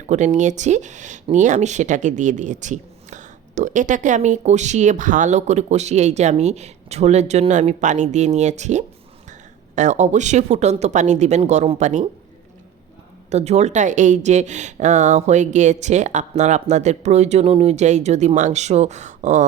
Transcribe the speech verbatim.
করে নিয়েছি, নিয়ে আমি সেটাকে দিয়ে দিয়েছি। তো এটাকে আমি কষিয়ে ভালো করে কষিয়ে এই যে আমি ঝোলের জন্য আমি পানি দিয়ে নিয়েছি। অবশ্যই ফুটন্ত পানি দিবেন, গরম পানি। তো ঝোলটা এই যে হয়ে গিয়েছে। আপনারা আপনাদের প্রয়োজন অনুযায়ী যদি মাংস